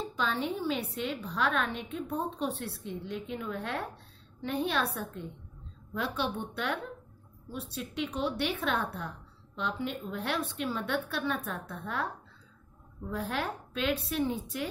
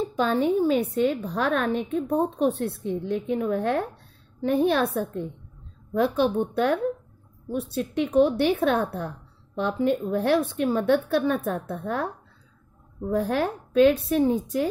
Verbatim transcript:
पानी में से बाहर आने की बहुत कोशिश की, लेकिन वह नहीं आ सके। वह कबूतर उस चिट्टी को देख रहा था, वह अपने वह उसकी मदद करना चाहता था। वह पेड़ से नीचे